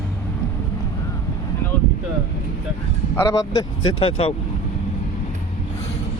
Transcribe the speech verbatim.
আরে বাদ দে, যেথায় থাক।